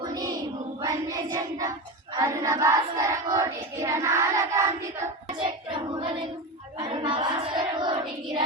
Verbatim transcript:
మువ్వన్నె జంట అరుణ భాస్కర కోటి కిరణాల కాంతితో చక్రము వలెను అరుణ భాస్కర కోటి కిరణ